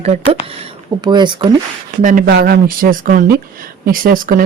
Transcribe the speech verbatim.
కట్టు ఉప్పు వేసుకొని దాన్ని బాగా మిక్స్ చేసుకోండి. మిక్స్ చేసుకుని